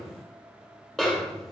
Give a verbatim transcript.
(no speech)